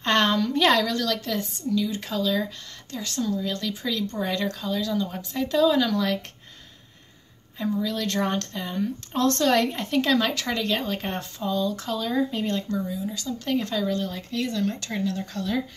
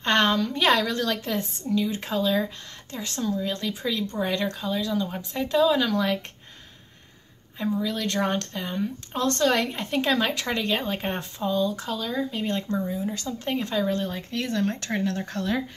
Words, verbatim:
Um, yeah, I really like this nude color. There's some really pretty brighter colors on the website though, and I'm like, I'm really drawn to them. Also, I, I think I might try to get like a fall color, maybe like maroon or something. If I really like these, I might try another color.